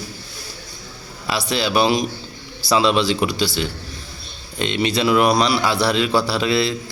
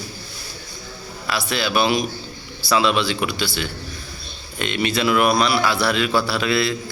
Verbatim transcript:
আছে এবং চাঁদাবাজি করতেছে। এই মিজানুর রহমান আজহারির কথাকে